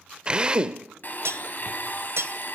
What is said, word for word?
(no speech)